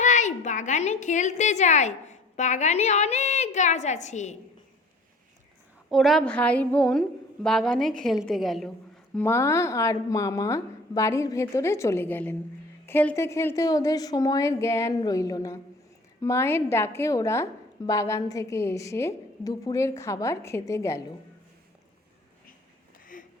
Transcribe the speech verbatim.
ভাই বাগানে খেলতে যাই, বাগানে অনেক গাছ আছে। ওরা ভাই বোন বাগানে খেলতে গেল। মা আর মামা বাড়ির ভেতরে চলে গেলেন। খেলতে খেলতে ওদের সময়ের জ্ঞান রইল না। মায়ের ডাকে ওরা বাগান থেকে এসে দুপুরের খাবার খেতে গেল।